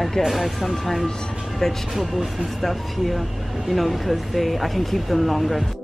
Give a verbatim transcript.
I get like sometimes vegetables and stuff here, you know, because they I can keep them longer.